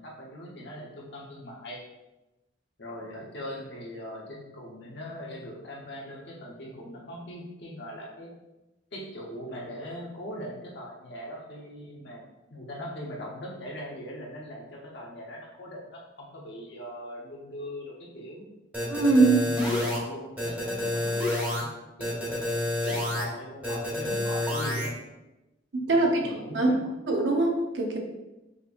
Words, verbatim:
Thấp ở dưới thì nó là trung tâm thương mại, rồi ở trên thì ờ, trên cùng thì nó được tham quan lên cái tầng trên cùng, nó có cái cái gọi là cái cái trụ mà để cố định cái tòa nhà đó, khi mà người ta nói khi mà động đất xảy ra vậy á, là nó làm cho cái tòa nhà đó nó cố định, nó không có bị ờ, lung đưa được cái kiểu. Ừm. Luôn cái cái cái cái cái cái cái cái cái ngòi con ngòi giống như con ngòi ở dưới á. Chắc là cái trụ Ngòi giống như hả? là ngòi. Trụ, đúng không? Kiểu, kiểu